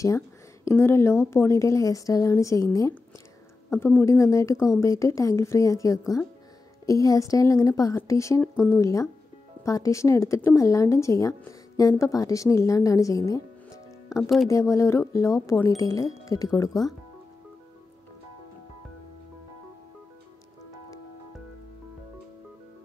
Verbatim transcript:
ഇന്നൊരു law ponytail hair സ്റ്റൈലാണ് ചെയ്യുന്നത്. അപ്പോൾ മുടി നന്നായിട്ട് കോംബ് ചെയ്തിട്ട് ടാങ്കിൾ ഫ്രീ ആക്കി വെക്കുക. ഈ ഹെയർ സ്റ്റൈലിന് അങ്ങനെ പാർട്ടീഷൻ ഒന്നുമില്ല. പാർട്ടീഷൻ എടുത്തിട്ടും അല്ലാണ്ടും ചെയ്യാം. ഞാനിപ്പോൾ പാർട്ടീഷൻ ഇല്ലാണ്ടാണ് ചെയ്യുന്നത്. അപ്പോൾ ഇതേപോലെ ഒരു ലോ പോണിറ്റെയിൽ കെട്ടിക്കൊടുക്കുക.